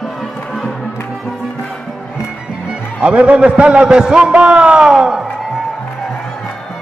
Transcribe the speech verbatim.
A ver, ¿dónde están las de Zumba?